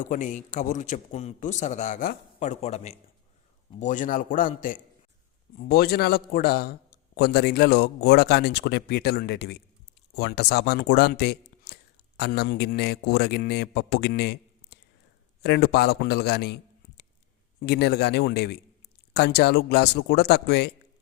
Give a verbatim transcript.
పడుకొని కబుర్లు చెప్పుకుంటూ సరదాగా పడుకోవడమే. భోజనాలు కూడా అంతే. భోజనాలకు కూడా కొందరి ఇళ్లలో గోడ కానించుకునే పీటలు ఉండేటివి. వంట సామాను కూడా అంతే. అన్నం గిన్నె, కూర గిన్నె, పప్పు గిన్నె, రెండు పాలకుండలు కానీ గిన్నెలు కానీ ఉండేవి. కంచాలు, గ్లాసులు కూడా తక్కువే.